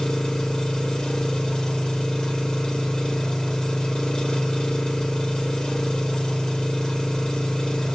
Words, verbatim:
(no speech)